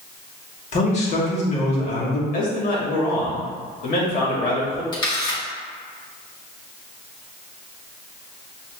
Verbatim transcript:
Punk stuck his nose out of the... As the night wore on, the men found it rather cold.